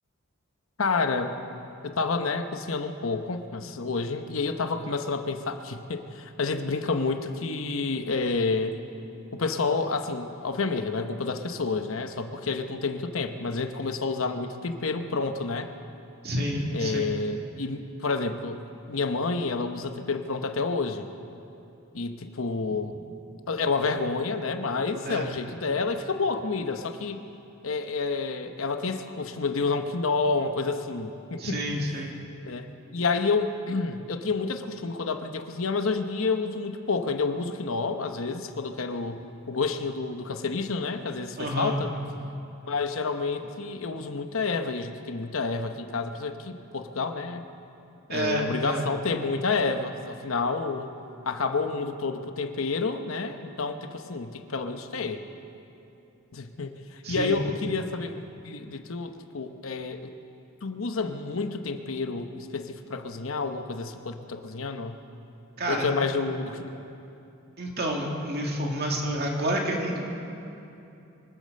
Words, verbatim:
Cara, eu tava, né, cozinhando um pouco essa- hoje, e aí eu tava começando a pensar que a gente brinca muito que é, o pessoal, assim, obviamente, não é culpa das pessoas, né? Só porque a gente não tem muito tempo, mas a gente começou a usar muito tempero pronto, né? Sim, sim. É, e, por exemplo, minha mãe, ela usa tempero pronto até hoje. E, tipo, é uma vergonha, né? Mas é o É. jeito dela e fica boa a comida. Só que é, é, ela tem esse costume de usar um quinó, uma coisa assim. Sim, sim. Né? E aí eu, eu tinha muito esse costume quando eu aprendi a cozinhar, mas hoje em dia eu uso muito pouco. Ainda eu uso quinó, às vezes, quando eu quero o gostinho do, do cancerígeno, né? Que às vezes faz falta. Aham. Mas geralmente eu uso muita erva, e a gente tem muita erva aqui em casa, principalmente aqui em Portugal, né? É É, obrigação é. ter muita erva. Afinal, acabou o mundo todo pro tempero, né? Então, tipo assim, tem que pelo menos ter. E aí eu Sim. queria saber de, de tu, tipo, é, tu usa muito tempero específico pra cozinhar, alguma coisa assim quando tu tá cozinhando? Ou tu é Cara, mais do, do que. então, uma informação. Agora que eu nunca